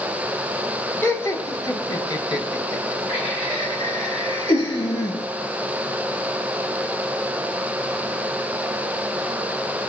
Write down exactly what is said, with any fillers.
(no speech)